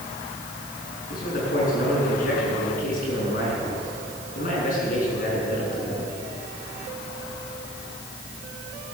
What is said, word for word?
This was the court's only objection on the case killing rifles. In my investigation, that is